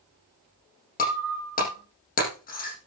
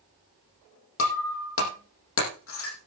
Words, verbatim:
(no speech)